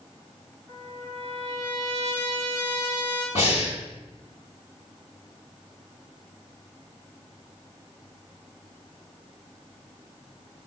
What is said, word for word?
(no speech)